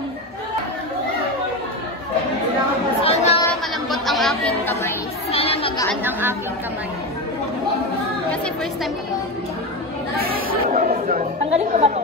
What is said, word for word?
Sana malambot ang aking kamay. Sana magaan ang aking kamay. Kasi first time ko. Tanggalin ko ba to?